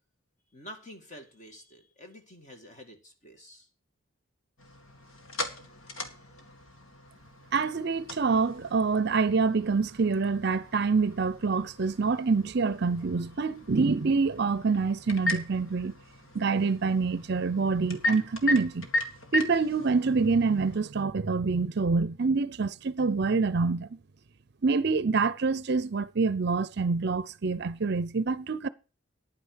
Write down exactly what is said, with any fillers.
Nothing felt wasted. Everything has had its place. As we talk, uh, the idea becomes clearer that time without clocks was not empty or confused, but deeply organized in a different way, guided by nature, body, and community. People knew when to begin and when to stop without being told, and they trusted the world around them. Maybe that trust is what we have lost, and clocks gave accuracy but took